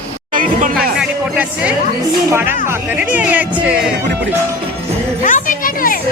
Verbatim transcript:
கண்ணாடி போட்டாச்சு, படம் பார்க்க ரெடி ஆயாச்சு.